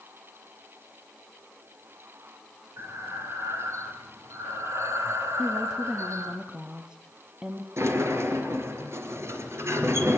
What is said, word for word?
He wiped his hands on the clouds, and the